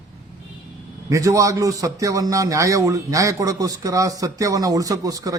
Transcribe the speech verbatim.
ನಿಜವಾಗ್ಲೂ ಸತ್ಯವನ್ನ ನ್ಯಾಯ ನ್ಯಾಯ ಕೊಡೋಕ್ಕೋಸ್ಕರ ಸತ್ಯವನ್ನ ಉಳಿಸೋಕ್ಕೋಸ್ಕರ